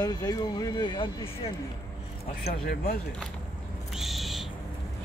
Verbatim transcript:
היו אומרים לי, אנטישמי. עכשיו זה מה זה?